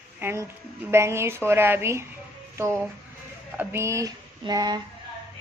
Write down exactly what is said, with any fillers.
And Ben news हो रहा है अभी। तो अभी मैं